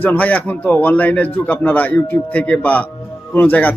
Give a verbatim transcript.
ভাই এখন তো অনলাইনের যুগ, আপনারা ইউটিউব থেকে বা কোনো জায়গা